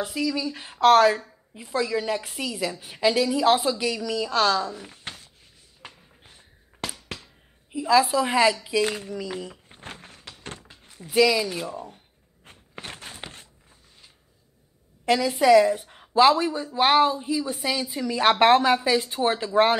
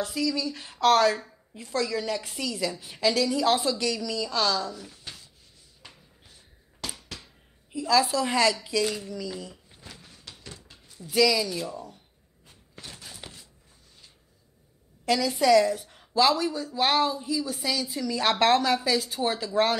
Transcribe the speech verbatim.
receiving are for your next season. And then he also gave me, um, he also had gave me Daniel. And it says, while we was, while he was saying to me, I bowed my face toward the ground